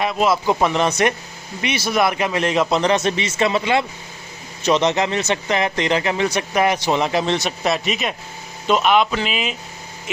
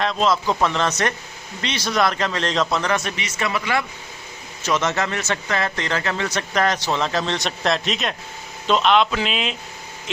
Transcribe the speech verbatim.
है वो आपको पंद्रह से बीस हज़ार का मिलेगा। पंद्रह से बीस का मतलब चौदह का मिल सकता है, तेरह का मिल सकता है, सोलह का मिल सकता है। ठीक है, तो आपने